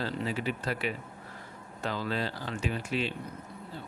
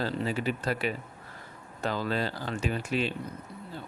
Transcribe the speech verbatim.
negative থাকে তাহলে ultimately